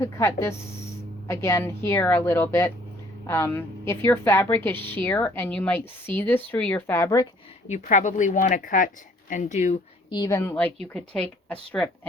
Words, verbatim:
could cut this again here a little bit. Um, if your fabric is sheer and you might see this through your fabric, you probably want to cut and do even like you could take a strip